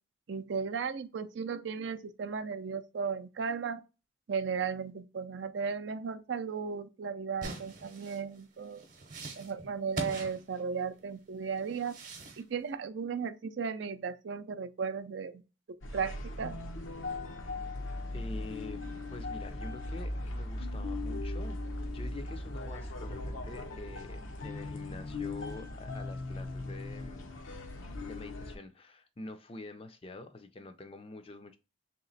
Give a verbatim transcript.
integral y pues si uno tiene el sistema nervioso en calma, generalmente pues vas a tener mejor salud, claridad de pensamiento, mejor manera de desarrollarte en tu día a día. ¿Y tienes algún ejercicio de meditación que recuerdes de tus prácticas? Eh, pues mira, hay uno que me gustaba mucho. Yo diría que es uno básico realmente eh, en el gimnasio a, a las clases de, de meditación. No fui demasiado, así que no tengo muchos, muchos